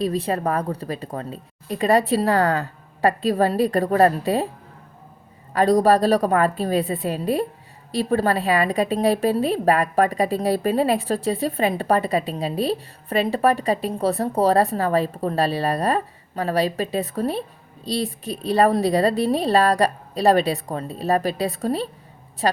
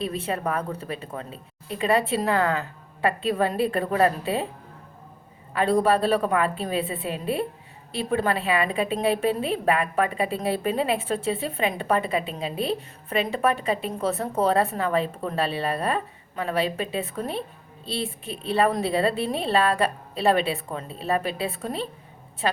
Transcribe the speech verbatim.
ఈ విషయాలు బాగా గుర్తుపెట్టుకోండి. ఇక్కడ చిన్న టక్ ఇవ్వండి, ఇక్కడ కూడా అంతే. అడుగు భాగంలో ఒక మార్కింగ్ వేసేసేయండి. ఇప్పుడు మన హ్యాండ్ కటింగ్ అయిపోయింది, బ్యాక్ పార్ట్ కటింగ్ అయిపోయింది. నెక్స్ట్ వచ్చేసి ఫ్రంట్ పార్ట్ కటింగ్ అండి. ఫ్రంట్ పార్ట్ కటింగ్ కోసం కోరాస్ నా వైపుకు ఉండాలి. ఇలాగా మన వైపు పెట్టేసుకుని ఈ స్కి ఇలా ఉంది కదా, దీన్ని ఇలాగా ఇలా పెట్టేసుకోండి. ఇలా పెట్టేసుకుని